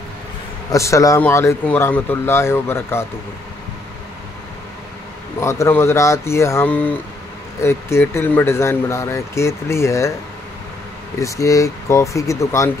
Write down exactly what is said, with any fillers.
अस्सलामु अलैकुम वरहमतुल्लाहि वबरकातुहू। मोहतरम हज़रात, ये हम एक केटल में डिज़ाइन बना रहे हैं। केतली है, इसकी कॉफ़ी की दुकान